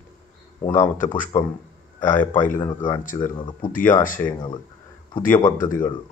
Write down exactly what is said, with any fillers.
മൂന്നാമത്തെ പുഷ്പം ആയ പൈൽ നിങ്ങൾക്ക് കാണിച്ചു തരുന്നത് പുതിയ ആശയങ്ങൾ, പുതിയ പദ്ധതികൾ,